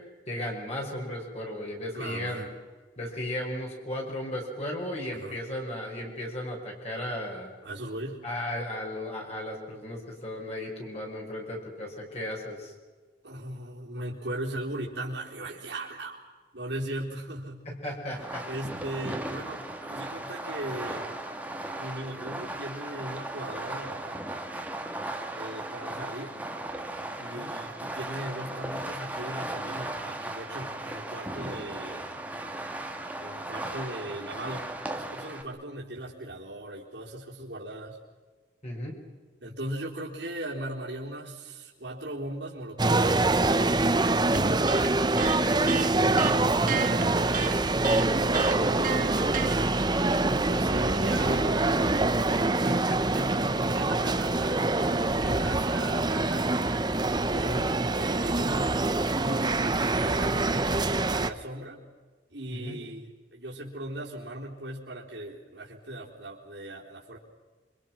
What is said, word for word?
llegan más hombres cuervo y ves que llegan, ves que llegan unos cuatro hombres cuervo y empiezan a, y empiezan a atacar a, ¿a esos güeyes? A, a, a, a las personas que estaban ahí tumbando enfrente de tu casa. ¿Qué haces? Me encuero y salgo gritando, arriba el diablo. No, no es cierto. este... Me que tiene una cuadrada eh, para salir y tiene dos trabajos aquí en la zona, de hecho el cuarto de el cuarto donde tiene la aspiradora y todas esas cosas guardadas. Uh-huh. Entonces yo creo que me armaría unas cuatro bombas molotov. Por dónde asomarme, pues, para que la gente de, de, de, de afuera